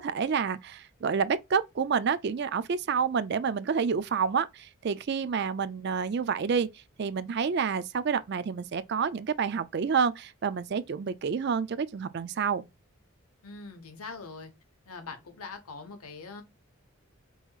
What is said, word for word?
thể là, gọi là, backup của mình á, kiểu như, ở phía sau mình để mà mình có thể dự phòng á. Thì khi mà mình, ờ, như vậy đi, thì mình thấy là sau cái đợt này thì mình sẽ có những cái bài học kỹ hơn và mình sẽ chuẩn bị kỹ hơn cho cái trường hợp lần sau. Ừm, chính xác rồi. Là bạn cũng đã có một cái, ơ